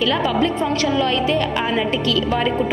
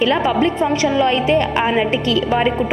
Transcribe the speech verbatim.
ఇలా పబ్లిక్ ఫంక్షన్లో అయితే ఆ నటికి వారి కుటుంబ